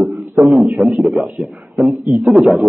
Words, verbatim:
生命全体的表现。那么以这个角度